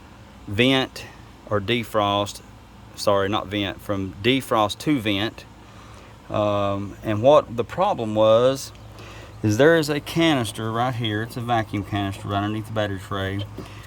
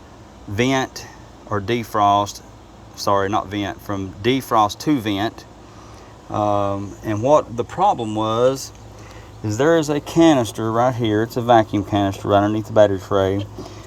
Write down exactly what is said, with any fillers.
vent or defrost, sorry, not vent, from defrost to vent. Um, and what the problem was is there is a canister right here. It's a vacuum canister right underneath the battery tray.